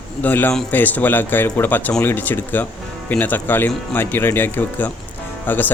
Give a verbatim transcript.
ഇതെല്ലാം പേസ്റ്റ് പോലെ ആക്കുക. അതിൽ കൂടെ പച്ചമുളക് ഇടിച്ചെടുക്കുക, പിന്നെ തക്കാളിയും മാറ്റി റെഡിയാക്കി വെക്കുക. അതൊക്കെ